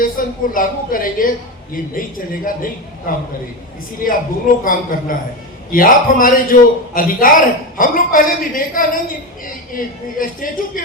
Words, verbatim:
को लागू करेंगे ये नहीं चलेगा, नहीं काम करेगा। इसीलिए आप दोनों काम करना है कि आप हमारे जो अधिकार है, हम लोग पहले विवेकानंद स्टैचू के